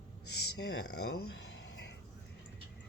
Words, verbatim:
So